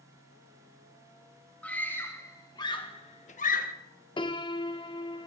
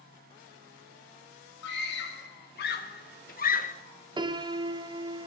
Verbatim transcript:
(no speech)